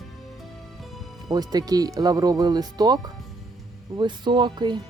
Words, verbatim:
Ось такий лавровий листок високий.